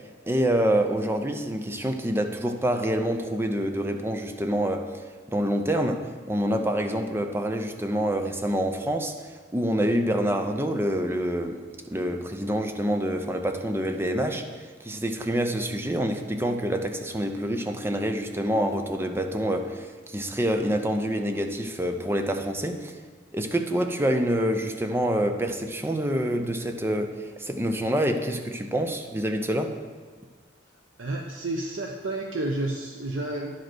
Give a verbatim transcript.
Et euh, aujourd'hui, c'est une question qui n'a toujours pas réellement trouvé de, de réponse justement euh, dans le long terme. On en a par exemple parlé justement euh, récemment en France, où on a eu Bernard Arnault, le, le, le président justement, de, enfin le patron de L V M H, qui s'est exprimé à ce sujet en expliquant que la taxation des plus riches entraînerait justement un retour de bâton euh, qui serait euh, inattendu et négatif euh, pour l'État français. Est-ce que toi, tu as une justement euh, perception de, de cette, euh, cette notion-là, et qu'est-ce que tu penses vis-à-vis de cela? Euh, c'est certain que je, je,